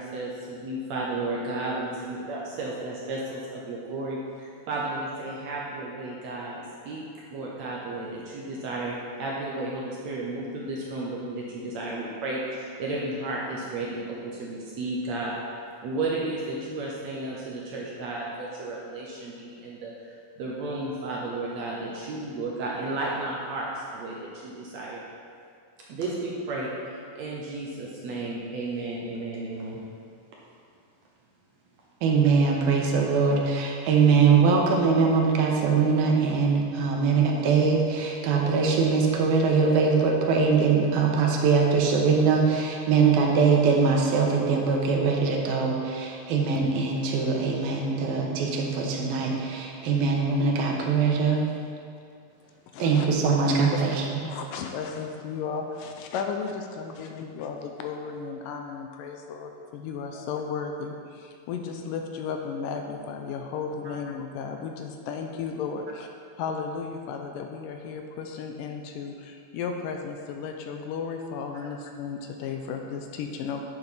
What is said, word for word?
ourselves to you, Father, Lord God. We submit ourselves as vessels of your glory. Father, we say, have your way, God. Speak, Lord God, the way that you desire. Have your way, Holy Spirit. Move through this room the way that you desire. We pray that every heart is ready and open to receive, God, what it is that you are saying unto the church, God. Let your revelation be in the, the room, Father, Lord God, that you, Lord God, enlighten our hearts the way that you desire. This we pray in Jesus' name. Amen, amen, amen. Amen. Praise the Lord. Amen. Welcome, amen, woman of God, Serena, and uh, man of God, Dave. God bless you, Miss Coretta. Are you available to pray? And then uh, possibly after Serena, man of God, Dave, then myself, and then we'll get ready to go, amen, into, amen, the teaching for tonight. Amen. Woman of God, Coretta. Thank you so much. God bless you. Blessings to you all. Father, we just come giving you all the glory and honor and praise, Lord, for you are so worthy. We just lift you up and magnify your holy name, oh God. We just thank you, Lord. Hallelujah, Father, that we are here pushing into your presence to let your glory fall in this room today for this teaching, oh